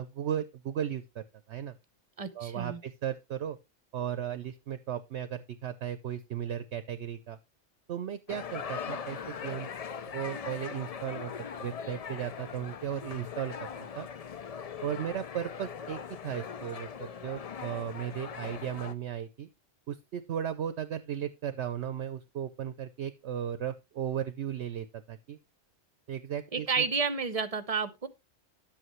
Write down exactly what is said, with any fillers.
Google Google use करता था, है ना? अ, अच्छा। वहाँ पे सर्च करो और लिस्ट में टॉप में अगर दिखाता है कोई सिमिलर कैटेगरी का, तो मैं क्या करता था ऐसे क्लोन को पहले इंस्टॉल मतलब वेबसाइट पे जाता था उनके और इंस्टॉल करता था। और मेरा पर्पज़ एक ही था इसको मतलब जब अ, मेरे आइडिया मन में आई थी, उससे थोड़ा बहुत अगर रिलेट कर रहा हूँ ना, मैं उसको ओपन करके एक अ, रफ ओवरव्यू ले लेता था कि एग्ज़ैक्टली एक इस आइडिया मिल जाता था आपको?